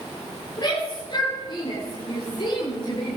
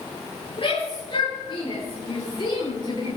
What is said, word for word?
Mister Venus, you seem to be